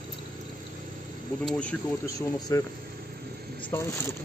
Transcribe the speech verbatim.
Будемо очікувати, що воно все дістанеться.